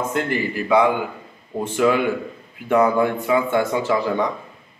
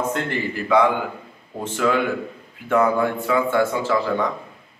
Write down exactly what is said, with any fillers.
lancer les, les balles au sol, puis dans, dans les différentes stations de chargement.